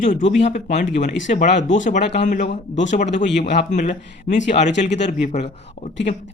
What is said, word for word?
जो जो भी यहाँ पे पॉइंट गिवन है इससे बड़ा, दो से बड़ा कहाँ मिलेगा, दो से बड़ा देखो ये यहाँ पे मिल रहा है, मीन्स ये आर एच एल की तरफ बिहेव करेगा, ठीक है।